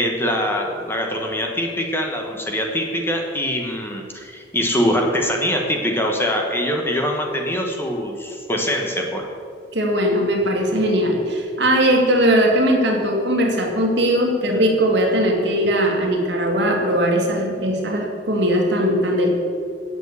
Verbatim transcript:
La, la gastronomía típica, la dulcería típica y, y su artesanía típica, o sea, ellos, ellos han mantenido su, su esencia, pues. Qué bueno, me parece genial. Ay, Héctor, de verdad que me encantó conversar contigo, qué rico, voy a tener que ir a, a Nicaragua a probar esas, esas comidas tan, tan deliciosas.